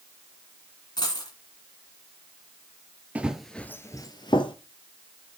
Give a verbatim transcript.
(no speech)